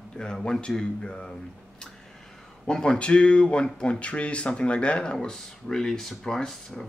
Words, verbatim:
uh, one to um, one point two, one point three, something like that. I was really surprised of